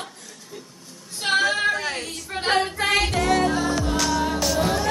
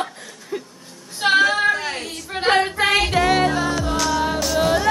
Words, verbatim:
Sorry for the